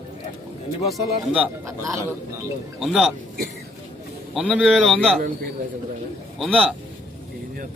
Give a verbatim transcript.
ఎన్ని బస్తాలు ఉందా ఉందా పంతొమ్మిది వేల ఉందా ఉందా